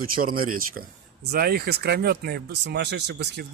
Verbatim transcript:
Черная речка. За их искрометный сумасшедший баскетбол.